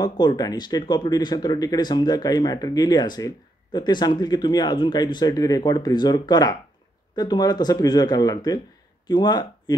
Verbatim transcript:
मग कोर्टाने state cooperative election अथॉरिटीकडे समजा काही मॅटर गेली असेल तर ते सांगतील की तुम्ही अजून काही दिवसासाठी रेकॉर्ड प्रिझर्व करा, तर तुम्हाला तसं प्रिझर्व करावं लागतील. किंवा